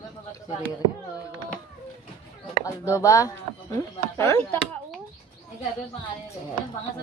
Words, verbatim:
Siriri. Kaldo ba? Hmm? Ay, kita ka, oh.